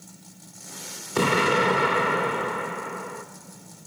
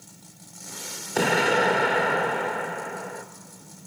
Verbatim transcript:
(no speech)